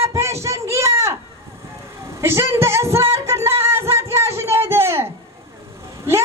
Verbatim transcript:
پێشەنگیە ژن دە ئەسرار کردنا ئازاد یا ژنێ دێ